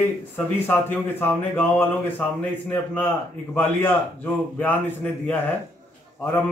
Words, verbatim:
सभी साथियों के सामने, गांव वालों के सामने इसने अपना इकबालिया जो बयान इसने दिया है और अब